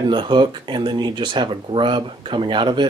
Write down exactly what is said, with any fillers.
in the hook, and then you just have a grub coming out of it.